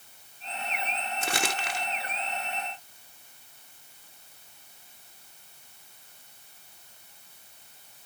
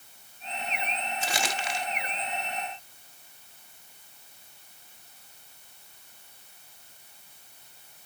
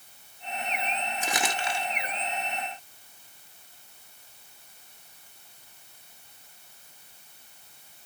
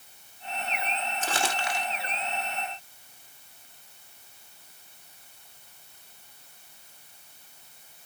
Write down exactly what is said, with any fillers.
(no speech)